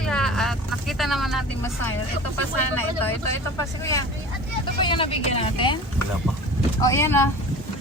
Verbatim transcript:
At nakita naman natin masaya. Ito pa sana, ito, ito, ito pa si Kuya. Ito pa yung nabigyan natin? Wala pa. O, yan o.